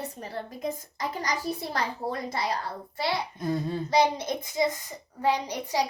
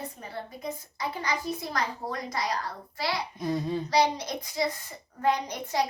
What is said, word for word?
this mirror because I can actually see my whole entire outfit. Mm-hmm. When it's just when it's like